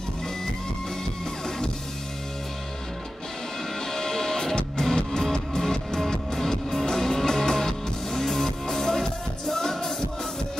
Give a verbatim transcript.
(no speech)